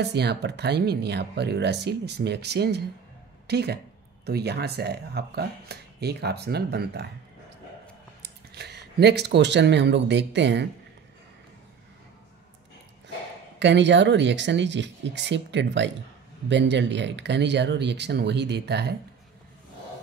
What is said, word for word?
यहाँ पर थाइमिन, यहाँ पर यूरासिल, इसमें एक्सचेंज है। ठीक है, तो यहाँ से आपका एक ऑप्शनल बनता है। नेक्स्ट क्वेश्चन में हम लोग देखते हैं, Cannizzaro reaction is accepted by benzaldehyde. Cannizzaro reaction वही देता है